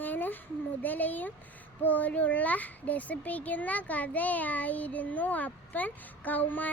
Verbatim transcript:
മുതലയും പോലുള്ള രസിപ്പിക്കുന്ന കഥയായിരുന്നു അപ്പൻ കൗമാരൻ.